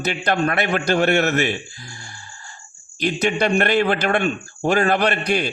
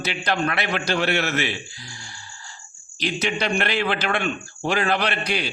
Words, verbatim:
திட்டம் நடைபெற்று வருகிறது. இத்திட்டம் நிறைவு பெற்றவுடன் ஒரு நபருக்கு